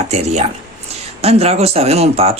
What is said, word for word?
material. În dragoste avem un patru